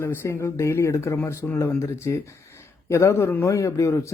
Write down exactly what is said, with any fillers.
சில விஷயங்கள் டெய்லி எடுக்கிற மாதிரி சூழ்நிலை வந்துருச்சு. ஏதாவது ஒரு நோய் அப்படி ஒரு